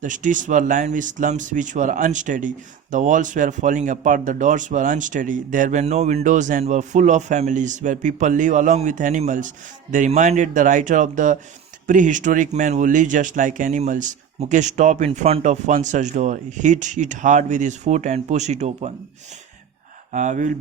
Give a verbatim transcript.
The streets were lined with slums which were unsteady. The walls were falling apart, the doors were unsteady. There were no windows and were full of families where people live along with animals. They reminded the writer of the prehistoric men who live just like animals. Mukesh stopped in front of one such door. He hit it hard with his foot and pushed it open. Uh, we will